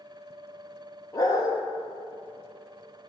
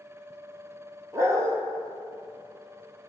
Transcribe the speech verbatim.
(no speech)